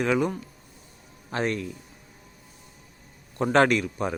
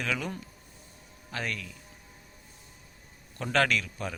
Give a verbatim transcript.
அதை கொண்டாடி இருப்பார்கள்.